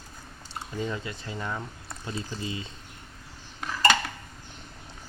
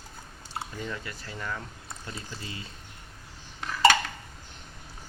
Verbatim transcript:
อันนี้เราจะใช้น้ำพอดีพอดี